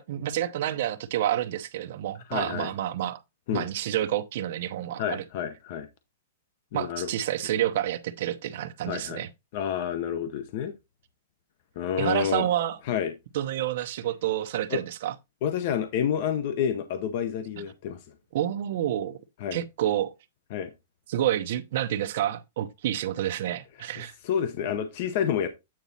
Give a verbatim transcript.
間違ったなみたいな時はあるんですけれども、まあまあはいはい。まあまあ、まあうん。市場が大きいので日本ははい、ある。はい、はい。まあなるほ小さい数量からやってってるっていう感じど。はい、はい。ですね。ああ、なるほどですね。あ井原さんあ、ははい。どのような仕事をされてるんわ、ですか？私はあの エムアンドエー のアドバイザリーをやってます。おおー、はい。結構はい。すごいじゅ、なんていうんですか、大きい仕事ですね。そうですね。あの、小さいのもや、